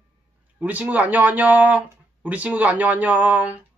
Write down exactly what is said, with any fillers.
우리 친구도 안녕 안녕. 우리 친구도 안녕 안녕.